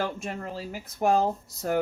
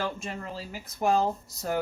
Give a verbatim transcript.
don't generally mix well, so